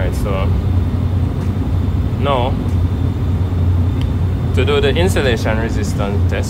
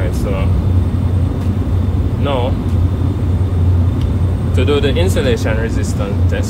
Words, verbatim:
Okay, so now to do the insulation resistance test,